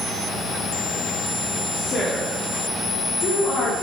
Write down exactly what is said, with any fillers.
Sir, you are